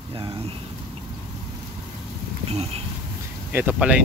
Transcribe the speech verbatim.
Yan. Ito pala yung